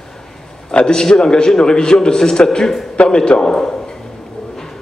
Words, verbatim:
a décidé d'engager une révision de ses statuts permettant